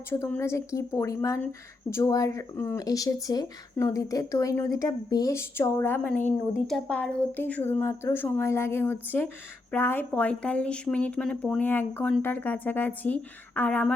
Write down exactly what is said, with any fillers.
তোমরা যে কি পরিমাণ জোয়ার এসেছে নদীতে। তো এই নদীটা বেশ চওড়া, মানে এই নদীটা পার হতেই শুধুমাত্র সময় লাগে হচ্ছে প্রায় পঁয়তাল্লিশ মিনিট, মানে পৌনে এক ঘন্টার কাছাকাছি। আর আমার